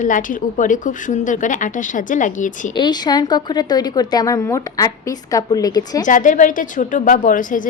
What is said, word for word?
লাঠির উপরে খুব সুন্দর করে আটার সাহায্যে লাগিয়েছি। এই শয়ন কক্ষটা তৈরি করতে আমার মোট আট পিস কাপড় লেগেছে। যাদের বাড়িতে ছোট বা বড় সাইজের